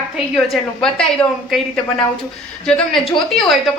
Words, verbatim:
થઈ ગયો છે. એનું બતાવી દઉં કઈ રીતે બનાવું છું. જો તમને જોતી હોય તો